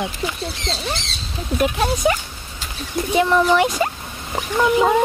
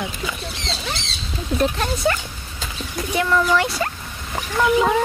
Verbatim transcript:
Cucu-cucu nih, sudah kan sih? Dia mau mau sih? Mama.